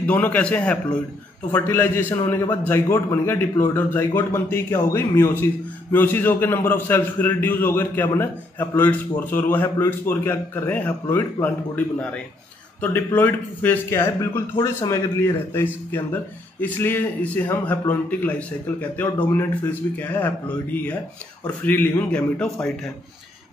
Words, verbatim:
दोनों कैसे हैं हैप्लॉइड, तो फर्टिलाइजेशन होने के बाद जाइगोट बन गया डिप्लॉइड, और जाइगोट बनते ही क्या हो गई मियोसिस, मियोसिस होकर नंबर ऑफ सेल्स फिर रिड्यूस हो गए, क्या बना हैप्लॉइड स्पोर्स, और वो हैप्लॉइड स्पोर क्या कर रहे हैं हैप्लॉइड प्लांट बॉडी बना रहे हैं। तो डिप्लॉइड फेज क्या है, बिल्कुल थोड़े समय के लिए रहता है इसके अंदर, इसलिए इसे हम हैप्लॉन्टिक लाइफ साइकिल कहते हैं, और डोमिनेंट फेज भी क्या है हैप्लॉइड ही है, और फ्री लिविंग गैमेटोफाइट है।